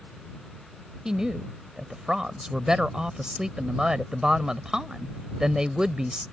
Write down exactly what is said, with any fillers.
He knew that the frogs were better off asleep in the mud at the bottom of the pond than they would be